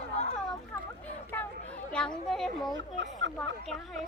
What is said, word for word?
양들을 먹을 수밖에 할